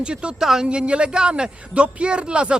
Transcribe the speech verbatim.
Będzie totalnie nielegalne. Do pierdla za